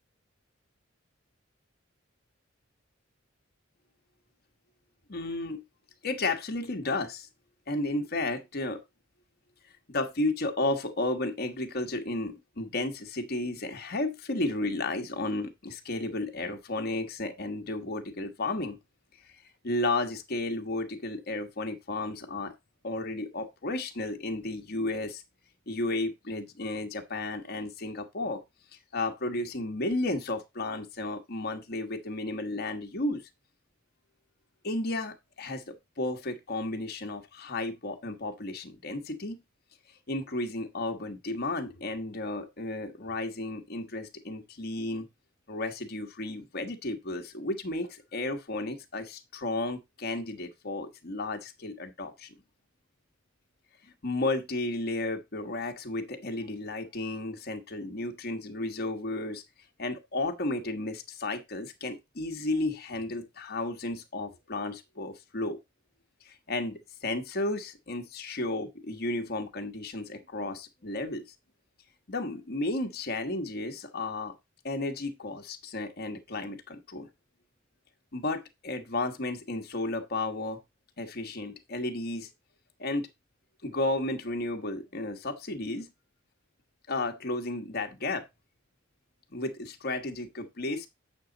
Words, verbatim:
Mm, it absolutely does. And in fact, uh, the future of urban agriculture in dense cities heavily relies on scalable aeroponics and vertical farming. Large scale vertical aeroponic farms are already operational in the U S, U A E, uh, Japan, and Singapore, uh, producing millions of plants uh, monthly with minimal land use. India has the perfect combination of high po- uh, population density, increasing urban demand, and uh, uh, rising interest in clean, residue free vegetables, which makes aeroponics a strong candidate for large scale adoption. Multi layer racks with L E D lighting, central nutrient reservoirs, and automated mist cycles can easily handle thousands of plants per flow, and sensors ensure uniform conditions across levels. The main challenges are energy costs and climate control. But advancements in solar power, efficient L E Ds, and government renewable uh, subsidies are closing that gap. With strategic place,